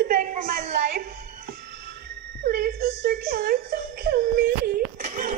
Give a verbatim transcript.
beg for my life. Please, Mister Killer, don't kill me.